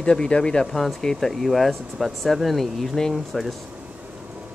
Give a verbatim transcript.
w w w dot pawnscape dot u s. It's about seven in the evening, so I just